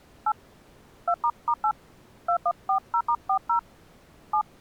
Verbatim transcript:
(no speech)